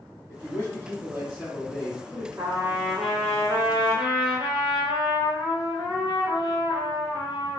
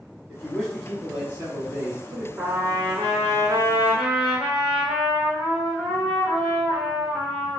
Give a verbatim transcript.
If you wish to keep the light several days, put it...